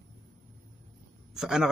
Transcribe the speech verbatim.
فأنا